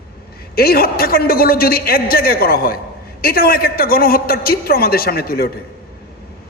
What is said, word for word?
এই হত্যাকাণ্ডগুলো যদি এক জায়গায় করা হয়, এটাও এক একটা গণহত্যার চিত্র আমাদের সামনে তুলে ওঠে।